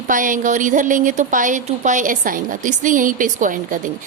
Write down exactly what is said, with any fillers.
पाई आएगा और इधर लेंगे तो पाई टू पाई ऐसा आएगा, तो इसलिए यहीं पे इसको एंड कर देंगे।